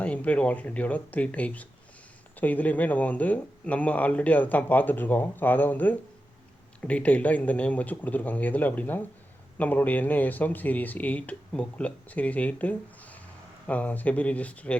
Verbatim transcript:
Implied வாலட்டிலிட்டியோட three types. So இதுலேயுமே நம்ம வந்து நம்ம ஆல்ரெடி அதை தான் பார்த்துட்ருக்கோம். ஸோ அதை வந்து டீட்டெயிலாக இந்த நேம் வச்சு கொடுத்துருக்காங்க. எதில் அப்படின்னா நம்மளுடைய என்ஏஎஸ்எம் சீரீஸ் எயிட் புக்கில் சீரீஸ் எயிட்டு செபி ரிஜிஸ்டர்